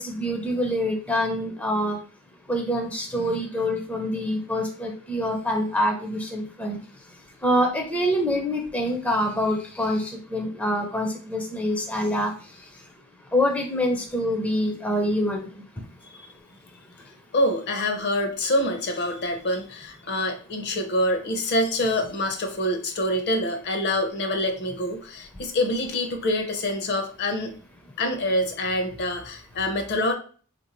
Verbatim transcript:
It's beautifully done. Uh, poignant story told from the perspective of an artificial friend. Uh, it really made me think uh, about consequent, uh, consequences and uh, what it means to be uh, human. Oh, I have heard so much about that one. Uh, Inshigur is such a masterful storyteller. I love Never Let Me Go. His ability to create a sense of un- unearth and uh, uh, mytholo-